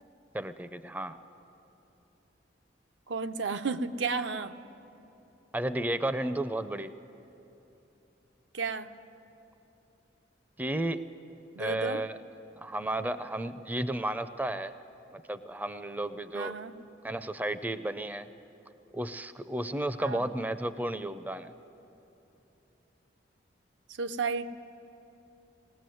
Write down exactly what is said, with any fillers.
चलो ठीक है जी, हाँ। कौन सा? क्या हाँ? अच्छा ठीक है, एक और हिंट दूँ बहुत बड़ी। क्या? कि दो दो। अ, हमारा हम ये जो मानवता है, मतलब हम लोग जो हाँ हाँ है ना, सोसाइटी बनी है, उस उसमें उसका बहुत हाँ। महत्वपूर्ण योगदान है। सुसाइड।